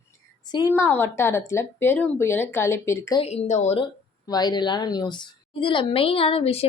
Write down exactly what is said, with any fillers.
Cinema வட்டாரத்தில் பெரும் புயலை கிளப்பியிருக்க இந்த ஒரு வைரலான நியூஸ். இதில் மெயினான விஷயம்